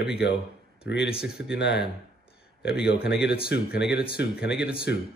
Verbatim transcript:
There we go. three eighty-six fifty-nine. There we go. Can I get a two? Can I get a two? Can I get a two?